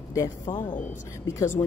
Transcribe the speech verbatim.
that falls, because when